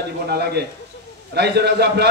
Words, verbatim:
দিব নালাগে। ৰাইজৰ ৰাজা